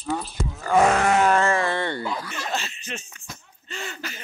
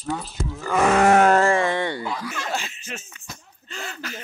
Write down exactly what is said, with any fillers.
just